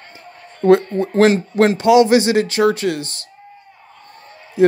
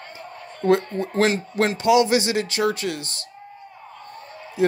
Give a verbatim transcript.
when when Paul visited churches,